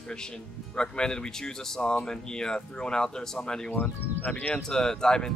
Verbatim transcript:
Christian recommended we choose a psalm, and he uh, threw one out there, Psalm ninety-one. And I began to dive into